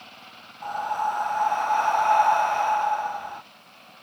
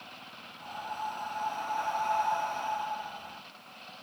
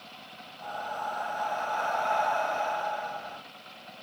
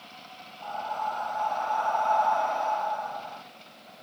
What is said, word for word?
(no speech)